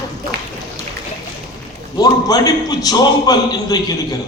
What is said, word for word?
ஒரு படிப்பு சோம்பல் இன்றைக்கு இருக்கிறது.